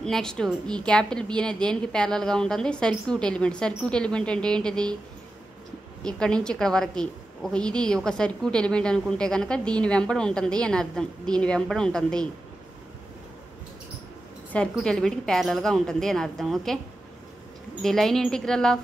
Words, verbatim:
Next ఈ capital B అనేది దేనికి ప్యారలల్గా ఉంటుంది? Circuit element. సర్క్యూట్ ఎలిమెంట్ అంటే ఏంటిది? ఇక్కడ నుంచి ఇక్కడ వరకు ఒక ఇది ఒక సర్క్యూట్ ఎలిమెంట్ అనుకుంటే కనుక దీని వెంబడి ఉంటుంది అని అర్థం. దీని వెంబడి ఉంటుంది, సర్క్యూట్ ఎలిమెంట్కి ప్యారలల్గా ఉంటుంది అని అర్థం. Okay, the line integral of